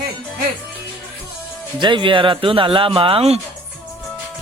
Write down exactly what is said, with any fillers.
Jay Viera tu na lamang